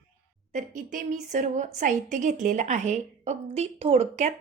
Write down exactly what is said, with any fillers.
तर इथे मी सर्व साहित्य घेतलेलं आहे. अगदी थोडक्यात